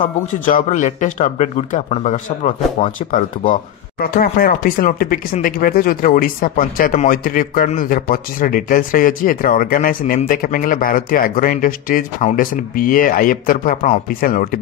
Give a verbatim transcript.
सबकिछ job latest update good आप सर्वप्रथम पहुंची पारुथबो। प्रथम आप ऑफिशियल नोटिफिकेशन देखि पारे जो ओडिशा पंचायत मैत्री रिक्वायरमेंट दो हजार पच्चीस डिटेल्स रही अछि। एथरा ऑर्गेनाइज नेम देखा गले भारतीय agro industries foundation BA if तरफ आप ऑफिशियल नोटिफिकेशन